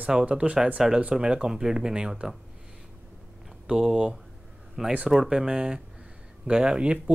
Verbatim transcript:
ऐसा होता तो शायद सैडल सोर मेरा कंप्लीट भी नहीं होता। तो नाइस रोड पे मैं गया। ये